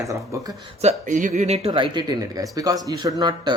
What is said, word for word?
answer of book. So you, you need to write it in it, guys, because you should not uh,